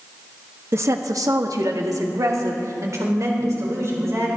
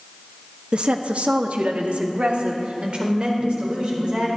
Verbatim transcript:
The sense of solitude under this aggressive and tremendous delusion was aggravated.